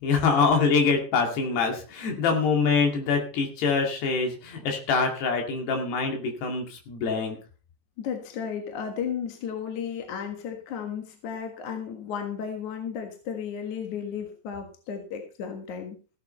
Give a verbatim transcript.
Yeah, only get passing marks. The moment the teacher says start writing, the mind becomes blank. That's right. Uh, then slowly answer comes back, and one by one, that's the really relief of that exam time.